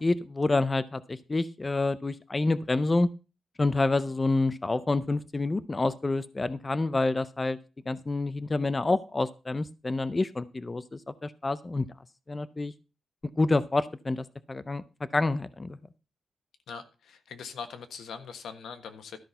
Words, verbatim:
geht, wo dann halt tatsächlich, äh, durch eine Bremsung schon teilweise so 'n Stau von fünfzehn Minuten ausgelöst werden kann, weil das halt die ganzen Hintermänner auch ausbremst, wenn dann eh schon viel los ist auf der Straße. Und das wäre natürlich 'n guter Fortschritt, wenn das der Vergangen Vergangenheit angehört. Ja. Hängt das dann auch damit zusammen, dass dann ne, dann muss ja